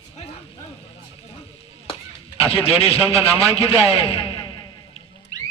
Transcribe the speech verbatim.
अशी दोन्ही संघ नामांकित आहे.